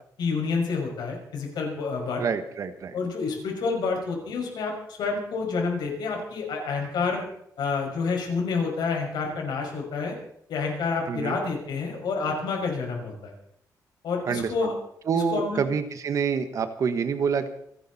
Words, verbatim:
की यूनियन से होता है, फिज़िकल ब बर्थ। Right, right, right. और जो स्पिरिचुअल बर्थ होती है उसमें आप स्वयं को जन्म देते हैं, आपकी अ अहंकार अ, जो है शून्य होता है, अहंकार का नाश होता है, ये अहंकार आप हुँ, गिरा हुँ। देते हैं और आत्मा का जन्म होता है। और इसको अंडरस्टूड। तो इसको हम लोग। कभी किसी ने आपको ये नहीं बोला